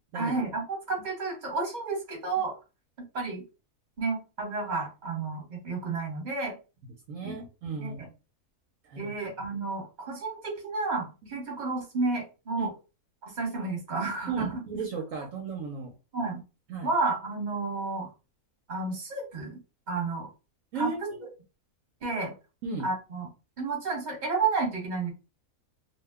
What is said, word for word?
はい。ラップを使ってるとちょっと美味しいんですけど、やっぱりね、油が、あの、やっぱ良くないので、ですね。うん。で、なるほど。で、あの、個人的な究極のおすすめはい。をお伝えしてもいいですか？ はい。いいでしょうか。どんなものを。はい。はい。は、あの、あの、スープ、あの、えー、カップスープで、うん。あの、もちろんそれ選ばないといけないんで